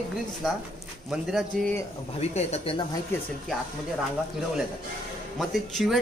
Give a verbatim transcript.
ग्रिल्सला मंदिरात जे भाविक येतात त्यांना माहिती असेल की आतमध्ये रांगा फिरवल्या जातात, मग ते चिवे